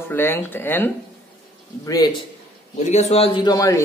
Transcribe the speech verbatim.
length and breadth গতিকে সোয়া যেটো আমাৰ